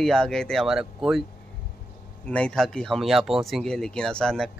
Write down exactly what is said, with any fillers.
आ गए थे, हमारा कोई नहीं था कि हम यहाँ पहुँचेंगे, लेकिन अचानक